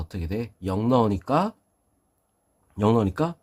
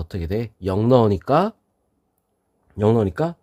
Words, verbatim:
어떻게 돼? 영 넣으니까 영 넣으니까